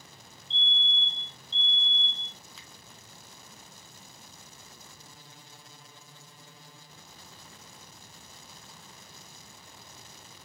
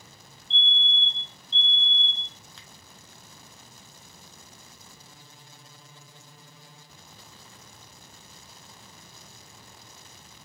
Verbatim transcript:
(no speech)